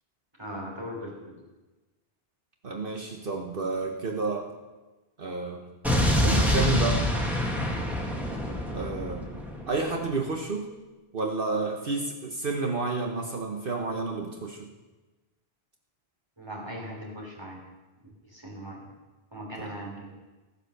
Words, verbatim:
هحاول كده. ماشي، طب آه، كده آه، الفيلم ده آه، اي حد بيخشه، ولا في س- سن معين مثلا، فئة معينة اللي بتخشه؟ لا، أي حد يخش عادي، مفيش سن معين، هو مكان عام كده.